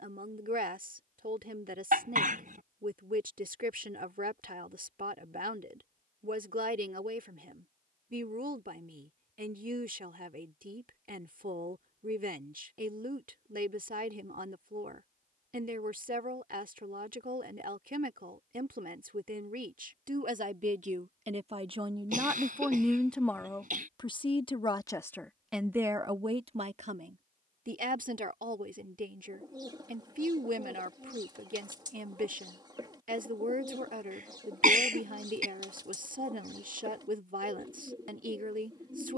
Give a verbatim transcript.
among the grass told him that a snake, with which description of reptile the spot abounded, was gliding away from him. Be ruled by me, and you shall have a deep and full revenge. A lute lay beside him on the floor, and there were several astrological and alchemical implements within reach. Do as I bid you, and if I join you not before noon tomorrow, proceed to Rochester, and there await my coming. The absent are always in danger, and few women are proof against ambition. As the words were uttered, the door behind the heiress was suddenly shut with violence, and eagerly, swiftly,